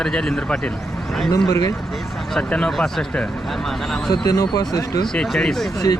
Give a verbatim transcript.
Jalinder Patil. Number काय? सत्त्याण्णव पासष्ट सत्त्याण्णव पासष्ट शेहेचाळीस